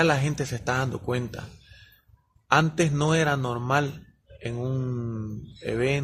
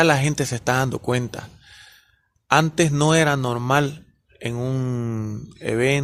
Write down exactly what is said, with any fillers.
la gente se está dando cuenta. Antes no era normal en un evento